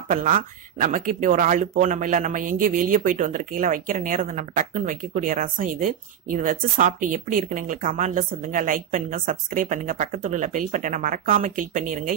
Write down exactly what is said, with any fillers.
சாப்பிடலாம். நமக்கு இப்படி ஒரு அலுப்போ நம்ம இல்லை நம்ம எங்கேயும் வெளியே போயிட்டு வந்திருக்கையில வைக்கிற நேரம் நம்ம டக்குன்னு வைக்கக்கூடிய ரசம் இது. இது வச்சு சாப்பிட்டு எப்படி இருக்குன்னு எங்களுக்கு கமெண்ட்ல சொல்லுங்க. லைக் பண்ணுங்க, சப்ஸ்கிரைப் பண்ணுங்க, பக்கத்துல உள்ள பெல் பட்டனை மறக்காம கிளிக் பண்ணிருங்க.